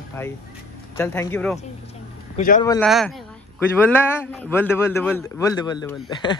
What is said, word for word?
भाई चल thank you bro. कुछ और बोलना है? कुछ बोलना है? बोल दे बोल दे बोल दे बोल दे बोल दे बोल दे